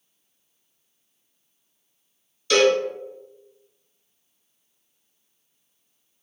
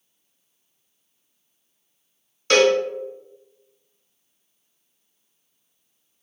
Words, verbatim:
(no speech)